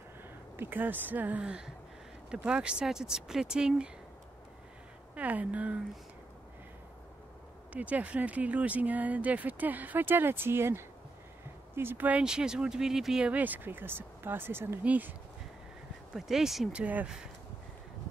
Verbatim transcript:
because uh, the bark started splitting, and um, they're definitely losing uh, their vita vitality, and these branches would really be a risk because the path is underneath. But they seem to have